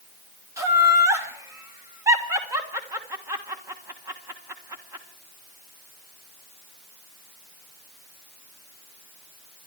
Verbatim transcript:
(no speech)